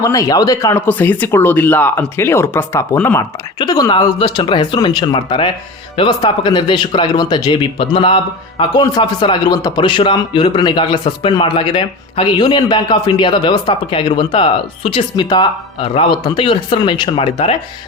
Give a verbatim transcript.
ಯಾವುದೇ ಕಾರಣಕ್ಕೂ ಸಹಿಸಿಕೊಳ್ಳೋದಿಲ್ಲ ಅಂತ ಹೇಳಿ ಅವರು ಪ್ರಸ್ತಾಪವನ್ನು ಮಾಡ್ತಾರೆ. ಜೊತೆಗೆ ಒಂದು ನಾಲ್ಕಷ್ಟು ಜನರ ಹೆಸರು ಮೆನ್ಷನ್ ಮಾಡ್ತಾರೆ. ವ್ಯವಸ್ಥಾಪಕ ನಿರ್ದೇಶಕರಾಗಿರುವಂಥ J B Padmanabh, accounts officer ಆಗಿರುವಂಥ ಪರಶುರಾಮ್, ಇವರಿಬ್ಬರನ್ನ ಈಗಾಗಲೇ ಸಸ್ಪೆಂಡ್ ಮಾಡಲಾಗಿದೆ. ಹಾಗೆ ಯೂನಿಯನ್ ಬ್ಯಾಂಕ್ ಆಫ್ ಇಂಡಿಯಾದ ವ್ಯವಸ್ಥಾಪಕ ಆಗಿರುವಂಥ ಸುಚಿಸ್ಮಿತಾ ರಾವತ್ ಅಂತ ಇವ್ರ ಹೆಸರನ್ನು ಮೆನ್ಷನ್ ಮಾಡಿದ್ದಾರೆ.